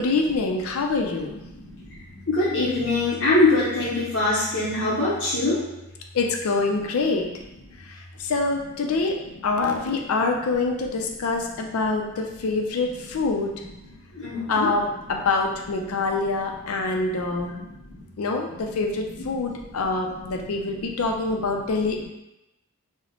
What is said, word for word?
Good evening, how are you? Good evening. I'm good. Thank you for asking. How about you? It's going great. So today uh, we are going to discuss about the favorite food Mhm. uh, about Meghalaya and uh, you know the favorite food uh, that we will be talking about Delhi